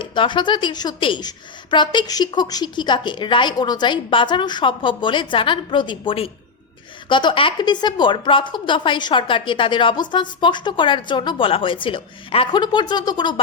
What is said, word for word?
দশ হাজার তিনশো তেইশ প্রত্যেক শিক্ষক শিক্ষিকাকে রায় অনুযায়ী বাঁচানো সম্ভব বলে জানান প্রদীপ বণিক। গত এক ডিসেম্বর প্রথম দফায় সরকারকে তাদের অবস্থান স্পষ্ট করার জন্য বলা হয়েছিল। এখনো পর্যন্ত কোনো